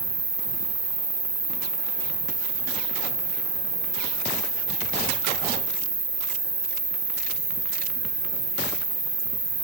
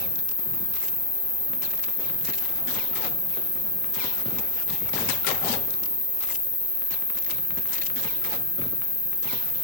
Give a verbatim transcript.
(no speech)